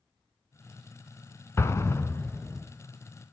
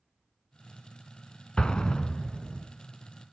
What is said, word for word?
(no speech)